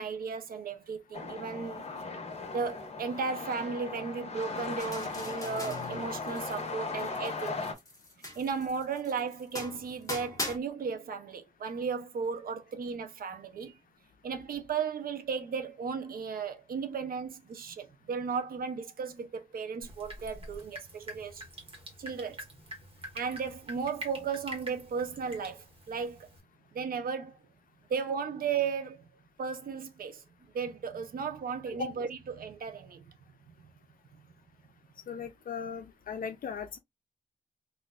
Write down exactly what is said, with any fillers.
ideas and everything. Even the entire family, when we broken, they was giving uh, emotional support and everything. In a modern life, we can see that the nuclear family, only a four or three in a family. In a people will take their own uh, independence decision. They'll not even discuss with their parents what they are doing, especially as children, and they f- more focus on their personal life. Like they never, they want their personal space. They does not want anybody to enter in it. So like uh, I like to add